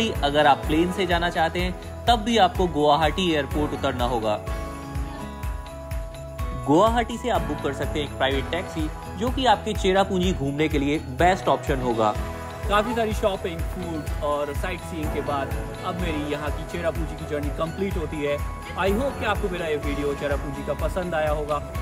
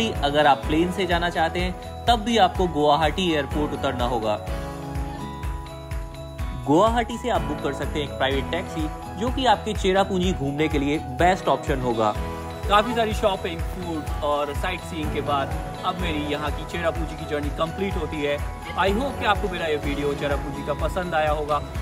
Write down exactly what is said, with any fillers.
अगर आप प्लेन से जाना चाहते हैं तब भी आपको गुवाहाटी एयरपोर्ट उतरना होगा। गुवाहाटी से आप बुक कर सकते हैं एक प्राइवेट टैक्सी, जो कि आपके चेरापूंजी घूमने के लिए बेस्ट ऑप्शन होगा। काफ़ी सारी शॉपिंग, फूड और साइट सीइंग के बाद अब मेरी यहाँ की चेरापूंजी की जर्नी कंप्लीट होती है। आई होप कि आपको मेरा ये वीडियो चेरापूंजी का पसंद आया होगा।